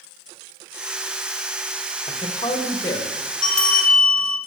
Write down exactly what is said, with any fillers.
I can hardly bear it.